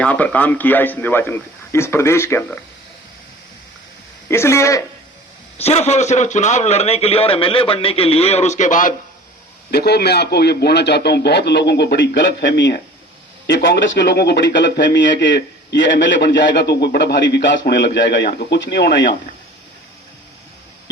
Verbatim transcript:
यहां पर काम किया इस निर्वाचन इस प्रदेश के अंदर। इसलिए सिर्फ और सिर्फ चुनाव लड़ने के लिए और एमएलए बनने के लिए, और उसके बाद देखो मैं आपको ये बोलना चाहता हूं, बहुत लोगों को बड़ी गलतफहमी है, ये कांग्रेस के लोगों को बड़ी गलतफहमी है कि ये एमएलए बन जाएगा तो कोई बड़ा भारी विकास होने लग जाएगा। यहां का कुछ नहीं होना। यहां